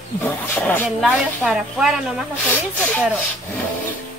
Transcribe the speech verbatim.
Del labio para afuera nomás lo que dice, pero